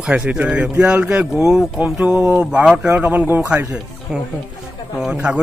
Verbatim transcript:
খাইছে এতিয়ালৈকে গৰু কমটো বাৰ তেৰটামান গৰু খাইছে।